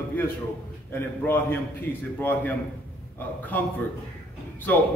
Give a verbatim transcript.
of Israel, and it brought him peace. It brought him uh, comfort. So